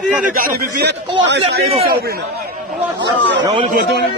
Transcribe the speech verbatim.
قاعدين بالبيت. هو سلاح بينه. يا ولد ودوني.